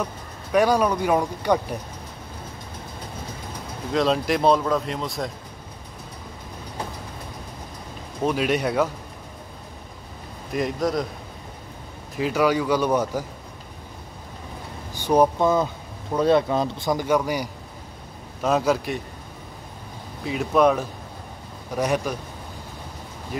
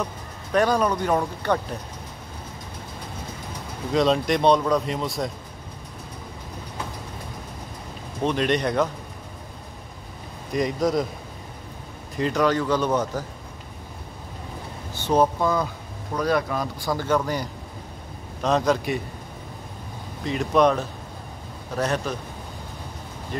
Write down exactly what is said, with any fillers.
ਪਹਿਲਾਂ ਨਾਲੋਂ ਵੀ ਰੌਣਕ ਘੱਟ ਹੈ ਕਿਉਂਕਿ ਐਲੰਟੇ ਮਾਲ ਬੜਾ ਫੇਮਸ ਹੈ, ਉਹ ਨੇੜੇ ਹੈਗਾ। ਤੇ ਇੱਧਰ ਥੀਏਟਰ ਵਾਲੀ ਗੱਲਬਾਤ ਹੈ। ਸੋ ਆਪਾਂ ਥੋੜ੍ਹਾ ਜਿਹਾ ਇਕਾਂਤ ਪਸੰਦ ਕਰਦੇ ਹਾਂ, ਤਾਂ ਕਰਕੇ ਭੀੜ ਭਾੜ ਰਹਿਤ